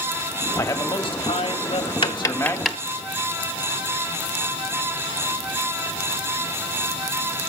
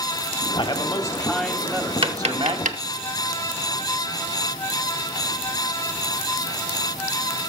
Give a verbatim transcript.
I have a most kind letter from Sir Magnus.